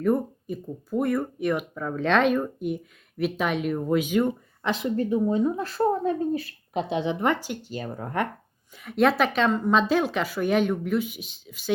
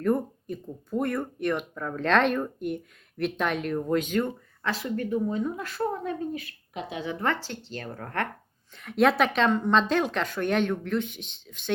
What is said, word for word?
і купую, і відправляю, і в Італію возю. А собі думаю, ну на що вона мені шапка за двадцять євро, га? Я така моделка, що я люблю все